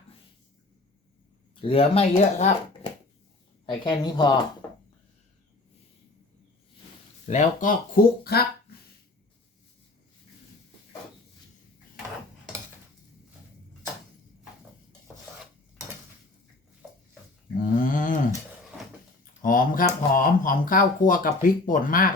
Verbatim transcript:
เหลือไม่เยอะครับใส่แค่นี้พอแล้วก็คลุกครับอืมหอมครับหอมหอมข้าวคั่วกับพริกป่นมาก